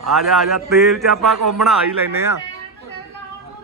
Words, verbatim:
ਆ ਜਾ ਆ ਜਾ ਤੇਲ ਚ ਆਪਾਂ ਕੋ ਬਣਾ ਹੀ ਲੈਨੇ ਆ